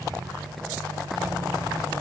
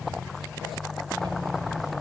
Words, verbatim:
(no speech)